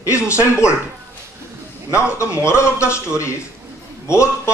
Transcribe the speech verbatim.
is Usain Bolt. Now the moral of the story is both